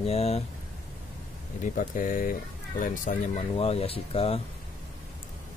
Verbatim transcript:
Ini pakai lensanya manual Yashica.